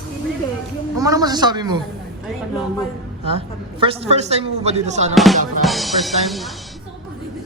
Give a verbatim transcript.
Kung ano masasabi mo? Ay, paglalo. Ha? First first time mo ba dito sa ano? First time?